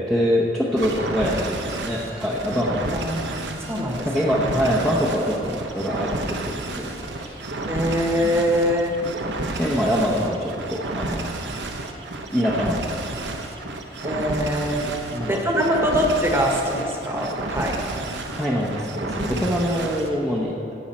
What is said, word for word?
で、ちょっとどこがやったんですよね。はい、アドバンテージ。そうなんですね。今、はい、バンコクはどこがあるんですけど。へー。で、まあ、山田はちょっと、あの、田舎なんで。へー。ベトナムとどっちが好きですか？はい。はい、なんですけど、ベトナムもね、